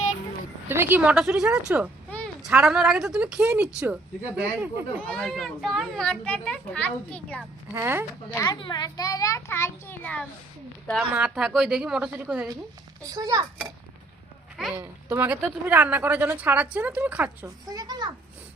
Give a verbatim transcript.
তুমি কি মটরশুঁটি ছাড়াচ্ছ? ছাড়ানোর আগে তো তুমি খেয়ে নিচ্ছ। হ্যাঁ তা মাথা কই দেখি, মটরশুঁটি কোথায় দেখি। তোমাকে তো তুমি রান্না করার জন্য ছাড়াচ্ছে না, তুমি খাচ্ছ।